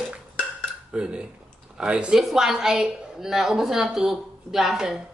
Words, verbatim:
Really? Ice. This one I naubos na two glasses.